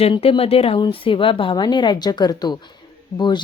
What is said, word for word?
जनतेमध्ये राहून सेवा भावाने राज्य करतो. भोजन